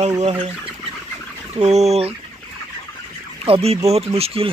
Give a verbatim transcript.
हुआ है, तो अभी बहुत मुश्किल